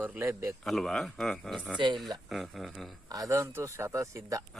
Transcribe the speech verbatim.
ಬರ್ಲೇಬೇಕು ಅಲ್ವಾ? ನಿಶ್ಚಯ ಇಲ್ಲ, ಅದಂತೂ ಶತ ಸಿದ್ಧ.